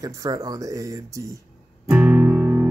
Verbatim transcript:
second fret on the A and D.